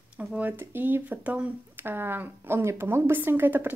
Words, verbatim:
Вот, и потом э, он мне помог быстренько это